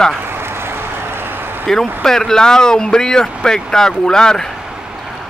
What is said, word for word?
Tiene un perlado, un brillo espectacular.